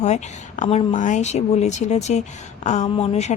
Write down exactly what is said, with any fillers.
হয়। আমার মা এসে বলেছিল যে মনসা